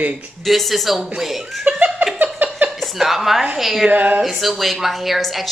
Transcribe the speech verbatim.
This is a wig. It's not my hair. Yes. It's a wig. My hair is actually